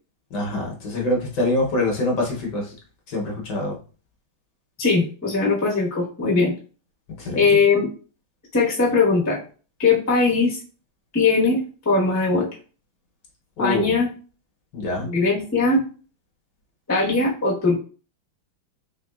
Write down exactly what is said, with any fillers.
Ajá, entonces creo que estaríamos por el Océano Pacífico, siempre he escuchado. Sí, Océano Pacífico. Muy bien. Excelente. Eh, Sexta pregunta. ¿Qué país tiene forma de bota? Uh, ¿España, ya. Grecia, Italia o Turquía?